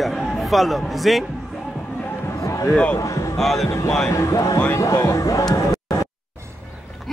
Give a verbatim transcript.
Follow, zinc. Yeah. Oh, all in the mind, mind power.